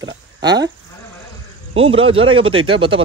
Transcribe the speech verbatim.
ಹಾ ಹ್ಞೂ ಬ್ರೋ ಜೋರಾಗೆ ಬತ್ತೈತೆ ಬತ್ತ